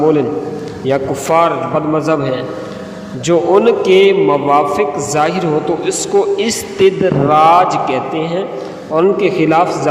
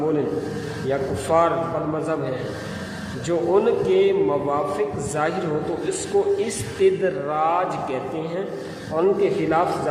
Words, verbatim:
मोलिन या कुफ़ार बदमज़हब हैं जो उनके मवाफ़िक़ ज़ाहिर हो तो इसको इस्तिदराज कहते हैं और उनके ख़िलाफ़